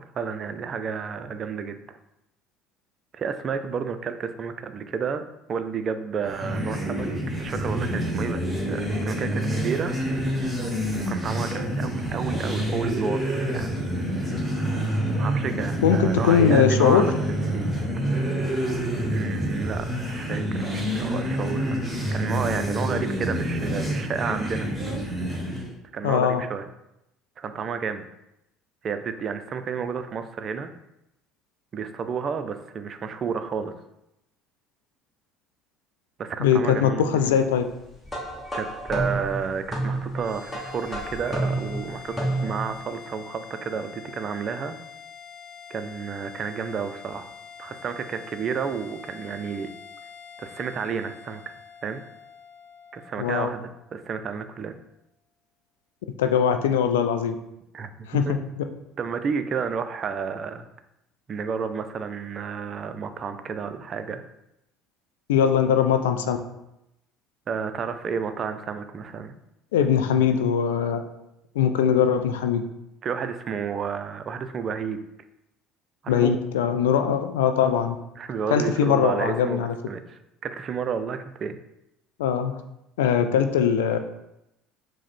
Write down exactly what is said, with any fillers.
فعلا يعني دي حاجة جامدة جدا. في أسماك برضه أكلت سمك قبل كده، والدي جاب آه، نوع سمك مش فاكر والله كان اسمه ايه، بس آه، السمكة كانت كبيرة وكان طعمها جامد أوي أوي أوي فوق الوصف يعني. معرفش كان ممكن نوع ايه، تكون كان آه، في نوع بس شعور. نسيت. مم، لا مش فاكر. هو الشعور ده كان نوع يعني نوع غريب كده، مش مش شائع عندنا، كان نوع غريب اه. شوية، بس كان طعمها جامد. هي بت... يعني السمكة دي موجودة في مصر هنا، بيصطادوها بس مش مشهورة خالص، بس كان ب- طعمها كانت جميل. مطبوخة ازاي طيب؟ كانت آه، كانت محطوطة في الفرن كده، ومحطوطة معاها صلصة وخلطة كده، والدتي كان عاملاها. كان كانت جامدة أوي بصراحة. السمكة كانت كبيرة، وكان يعني تسمت علينا السمكة، فاهم؟ كانت سمكة واو، واحدة تسمت علينا كلنا. انت جوعتني والله العظيم. طب ما تيجي كده نروح آه، نجرب مثلا آه، مطعم كده ولا حاجة. يلا نجرب مطعم سمك. آه، تعرف ايه مطاعم سمك مثلا؟ ابن حميد، وممكن نجرب ابن حميد. في واحد اسمه آه، واحد اسمه بهيج، عارفه؟ بهيك آه، نروح اه آه، طبعا. بيقعدوا كلت فيه يصروا مرة على اسمه، وعجبني على بس فكرة. ماشي. كلت فيه مرة والله، كنت ايه؟ اه. آه، كلت